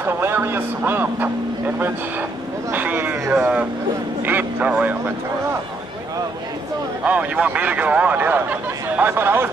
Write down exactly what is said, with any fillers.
hilarious romp in which she uh, eats. Oh, wait, I'm going to. Oh, you want me to go on? Yeah. I thought I was.